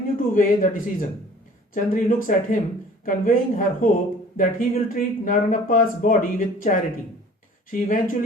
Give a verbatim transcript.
to weigh the decision. Chandri looks at him, conveying her hope that he will treat Naranappa's body with charity. She eventually